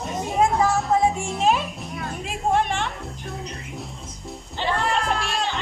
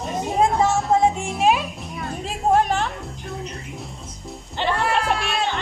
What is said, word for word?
Hindi handa ang palaginig? Hindi ko alam. Ano ang sasabihin?